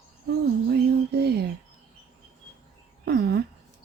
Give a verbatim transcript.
Oh, way over there. Aw.